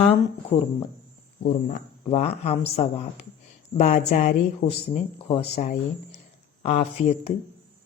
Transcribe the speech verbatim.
Ham ഖുർമ് Gurma വ ഹം സവാബ് ബാജാരെ ഹുസ്ന് ഘോഷായെ ആഫിയത്ത്